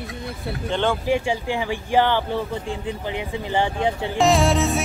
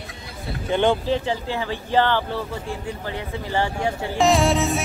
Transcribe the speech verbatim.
चलो फिर चलते हैं भैया, आप लोगों को तीन दिन बढ़िया से मिला दिया। अब चलिए।